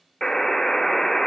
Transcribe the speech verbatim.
(no speech)